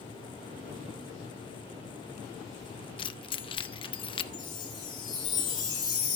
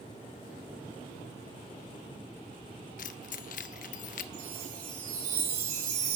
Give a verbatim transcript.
(no speech)